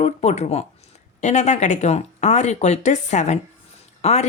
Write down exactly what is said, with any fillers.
Root போட்டுருவோம். என்ன தான் கிடைக்கும்? R equal to seven. R